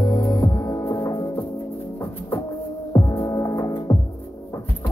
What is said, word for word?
(no speech)